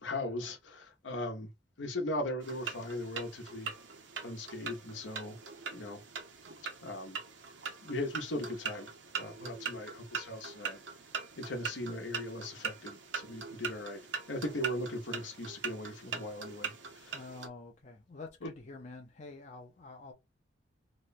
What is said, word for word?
house. Um, they said no, they were they were fine. They were relatively unscathed, and so you know, um, we had we still had a good time. Uh, went out to my uncle's house uh, in Tennessee, in an area less affected, so we, we did all right. And I think they were looking for an excuse to get away for a little while anyway. Oh, okay. Well, that's good to hear, man. Hey, I'll I'll